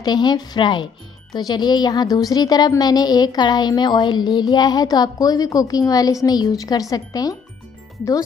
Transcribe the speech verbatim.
करते हैं फ्राई। तो चलिए यहाँ दूसरी तरफ मैंने एक कढ़ाई में ऑयल ले लिया है। तो आप कोई भी कुकिंग ऑयल इसमें यूज कर सकते हैं। दो